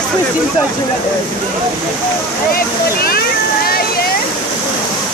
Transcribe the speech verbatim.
Eccoli.